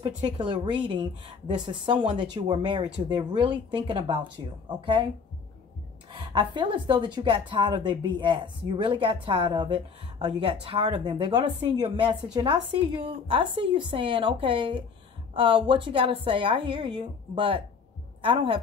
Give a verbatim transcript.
particular reading, this is someone that you were married to. They're really thinking about you, okay? I feel as though that you got tired of their B S. You really got tired of it. Uh, you got tired of them. They're going to send you a message, and I see you, I see you saying, okay, uh, what you got to say, I hear you, but I don't have